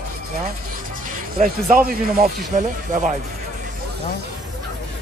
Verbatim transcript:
Ja? Vielleicht besaufe ich mich nochmal auf die Schnelle, wer weiß. Ja?